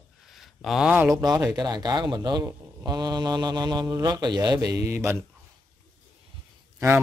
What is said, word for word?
Đó, lúc đó thì cái đàn cá của mình nó nó nó nó, nó, nó rất là dễ bị bệnh.